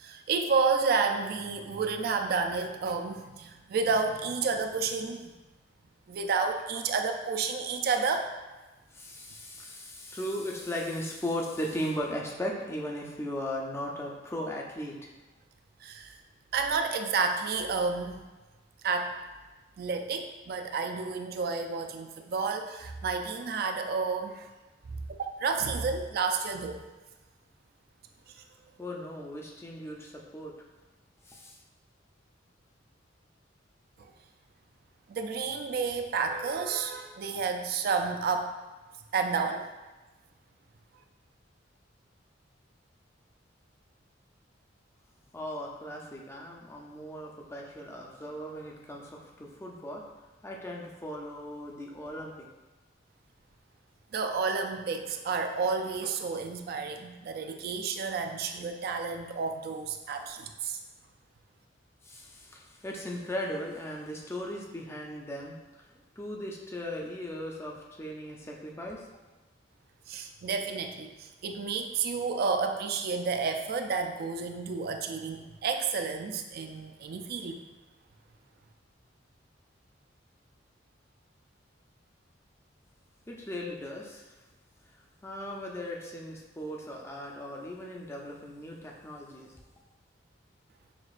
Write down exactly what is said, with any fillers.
It was, and we wouldn't have done it um, without each other pushing, without each other pushing each other. True, it's like in sports, the teamwork aspect, even if you are not a pro athlete. I'm not exactly um, athletic, but I do enjoy watching football. My team had a rough season last year, though. Oh no, which team you'd support? The Green Bay Packers, they had some up and down. Oh, a classic. I'm, I'm more of a casual observer when it comes of to football. I tend to follow the Olympic. The Olympics are always so inspiring, the dedication and sheer talent of those athletes. It's incredible, and the stories behind them. To these uh, years of training and sacrifice. Definitely. It makes you uh, appreciate the effort that goes into achieving excellence in any field. It really does. Uh, whether it's in sports or art or even in developing new technologies.